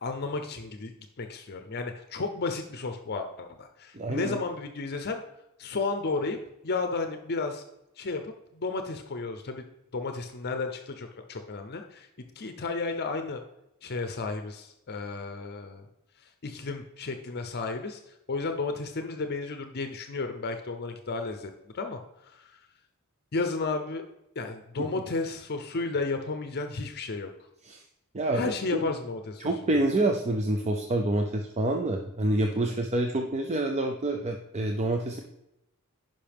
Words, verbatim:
anlamak için gitmek istiyorum. Yani çok basit bir sos bu arada. Aynen. Ne zaman bir video izlesem soğan doğrayıp yağda hani biraz şey yapıp domates koyuyoruz. Tabii domatesin nereden çıktığı çok çok önemli. Ki İtalya ile aynı şeye sahibiz. Ee, iklim şekline sahibiz. O yüzden domateslerimiz de benziyordur diye düşünüyorum. Belki de onlarınki daha lezzetlidir ama yazın abi yani domates sosuyla yapamayacağın hiçbir şey yok. Ya her şeyi yaparsın domates sosu. Çok benziyor aslında bizim soslar, domates falan da. Hani yapılış vesaire çok benziyor. Herhalde orada e, domatesin